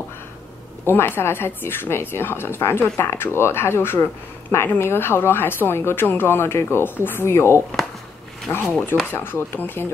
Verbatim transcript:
我买下来才几十美金，好像反正就是打折，它就是买这么一个套装，还送一个正装的这个护肤油。然后我就想说，冬天就